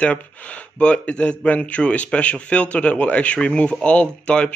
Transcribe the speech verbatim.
tab, but it went through a special filter that will actually remove all types